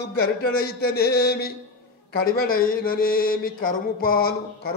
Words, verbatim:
గరిటెడైతేనేమి కడివెడైననేమి కరుము పాలు